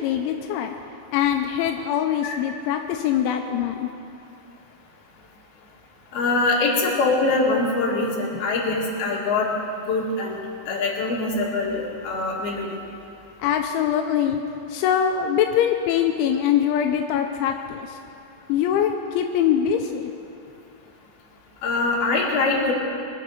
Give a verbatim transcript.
played guitar, and he'd always be practicing that one. Uh, it's a popular one for a reason. I guess I got good and uh, recognizable uh, memory. Absolutely. So, between painting and your guitar practice, you're keeping busy. Uh, I tried to